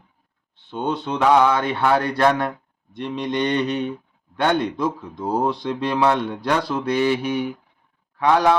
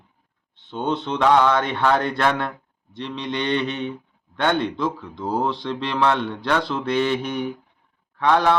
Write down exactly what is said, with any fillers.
सो सुधारि हरिजन जिमिलेहि, दलि दुख दोष विमल जसु देहि। खाला